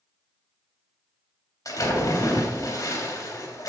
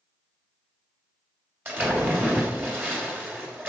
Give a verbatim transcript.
(no speech)